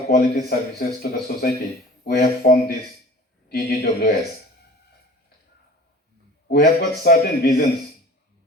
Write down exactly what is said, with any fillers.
quality services to the society, we have formed this T D W S. We have got certain visions